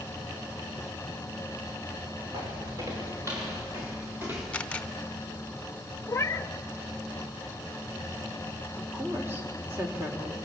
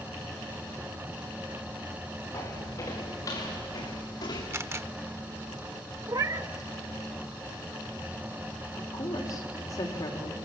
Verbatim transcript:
Of course, said Ferdinand.